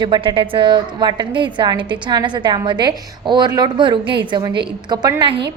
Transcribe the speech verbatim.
बटाट्याचं वाटण घ्यायचं आणि ते छान असं त्यामध्ये ओव्हरलोड भरून घ्यायचं, म्हणजे इतकं पण नाही